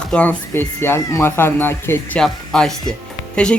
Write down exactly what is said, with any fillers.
Doğan Spesiyal makarna, ketçap açtı. Teşekkür